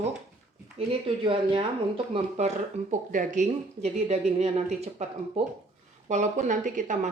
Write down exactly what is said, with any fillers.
Ini tujuannya untuk memperempuk daging, jadi dagingnya nanti cepat empuk. Walaupun nanti kita